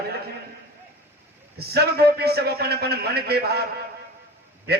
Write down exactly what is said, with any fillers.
सब गोपी सब अपन अपन मन के भाव